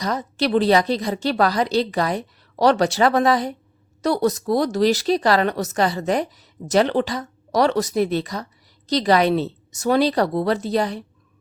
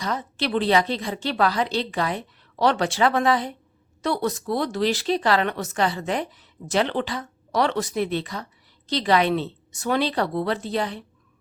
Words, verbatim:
था कि बुढ़िया के घर के बाहर एक गाय और बछड़ा बंधा है, तो उसको द्वेष के कारण उसका हृदय जल उठा और उसने देखा कि गाय ने सोने का गोबर दिया है